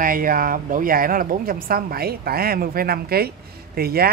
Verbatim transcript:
Này độ dài nó là bốn trăm sáu mươi bảy, tải hai mươi phẩy năm ki lô gam. Thì giá